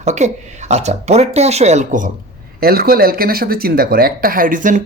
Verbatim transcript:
ওকে, আচ্ছা পরেরটা আসো অ্যালকোহল। অ্যালকোহল অ্যালকেনের সাথে চিন্তা করে একটা হাইড্রোজেন